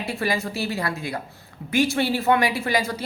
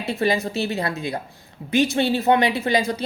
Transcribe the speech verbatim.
Magnetic field lines होती है, ये भी ध्यान दीजिएगा। बीच में यूनिफॉर्म मैग्नेटिक फील्ड लाइंस होती है,